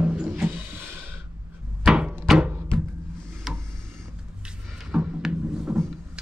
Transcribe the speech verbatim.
(no speech)